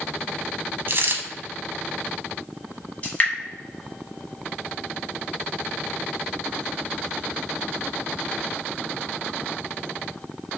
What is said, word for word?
(no speech)